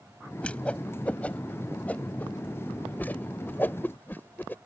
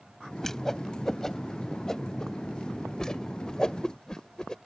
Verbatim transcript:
(no speech)